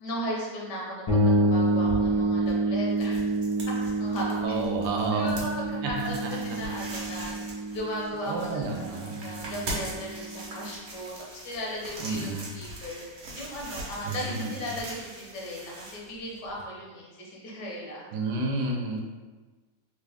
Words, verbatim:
Nung high school na ako nagtata gumagawa ako ng mga love letter, ang hapis. Oh, May wow. mga pagkakataon kasi na ano, na gumagawa ako ng Oo. ano, ng love letter dun sa crush ko tapos nilalagyan ko yung Mm. sticker. Yung ano, ah, lagi ko nilalagay si Cinderella kasi feeling ko ako yun, eh, si Cinderella. Hmm.